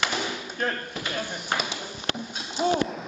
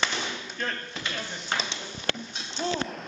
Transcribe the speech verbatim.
Good. Okay.